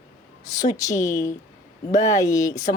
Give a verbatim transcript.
suci, baik,